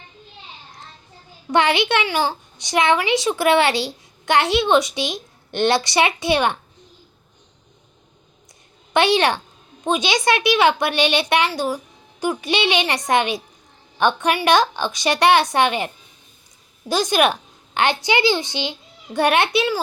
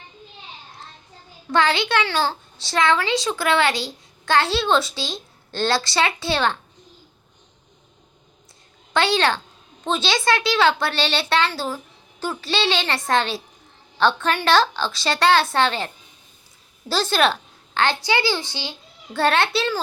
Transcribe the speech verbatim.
भाविकांनो, श्रावणी शुक्रवारी काही गोष्टी लक्षात ठेवा. पहिलं, पूजेसाठी वापरलेले तांदूळ तुटलेले नसावेत, अखंड अक्षता असाव्यात. दुसरं, आजच्या दिवशी घरातील